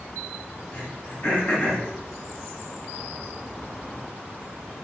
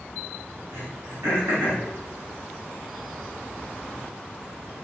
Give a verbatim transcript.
(no speech)